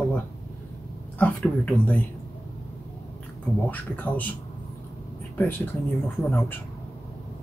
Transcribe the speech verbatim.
after we've done the, the wash, because it's basically near enough run out.